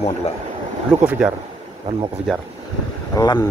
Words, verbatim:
monde la lu ko fi jar lan moo ko fi jar lan